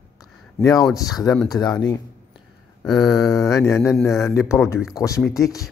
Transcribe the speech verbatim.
ني عاود استخدام نتداني أه يعني أنا لي برودوي كوسميتيك